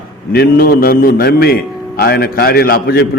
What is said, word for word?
నిన్ను నన్ను నమ్మి ఆయన కార్యాలు అప్పజెప్పిన